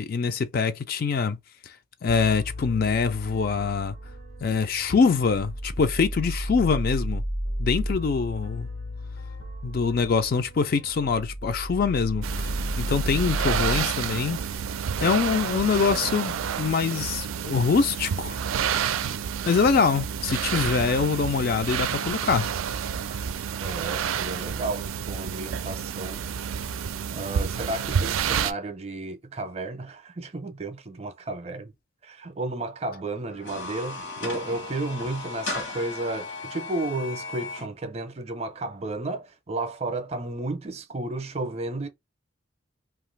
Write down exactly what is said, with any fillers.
E nesse pack tinha, é, tipo, névoa, é, chuva, tipo, efeito de chuva mesmo, dentro do, do negócio, não tipo efeito sonoro, tipo, a chuva mesmo. Então tem trovões também. É um, um negócio mais rústico, mas é legal. Se tiver, eu vou dar uma olhada e dá pra colocar. É, é legal, com ambientação. Uh, será que tem cenário de caverna? Dentro de uma caverna? Ou numa cabana de madeira? Eu, eu piro muito nessa coisa, tipo o Inscription, que é dentro de uma cabana, lá fora tá muito escuro, chovendo e